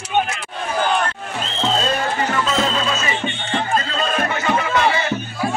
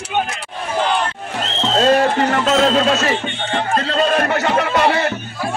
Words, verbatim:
তিন নম্বর পাশে তিন নম্বর পাশে আপনারা পাবেন